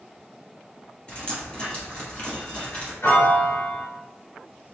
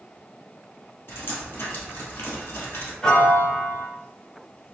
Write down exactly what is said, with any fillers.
(no speech)